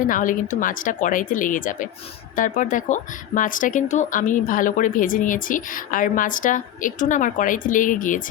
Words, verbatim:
না হলে কিন্তু মাছটা কড়াইতে লেগে যাবে। তারপর দেখো মাছটা কিন্তু আমি ভালো করে ভেজে নিয়েছি, আর মাছটা একটু না আমার কড়াইতে লেগে গিয়েছে।